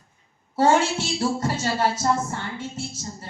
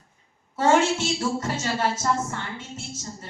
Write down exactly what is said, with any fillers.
कोणीती दुःख जगाच्या सांडिती चंद्र